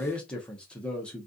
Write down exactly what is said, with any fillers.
greatest difference to those who